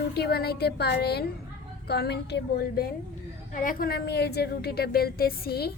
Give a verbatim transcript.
রুটি বানাইতে পারেন কমেন্টে বলবেন। আর এখন আমি এই যে রুটিটা বেলতেছি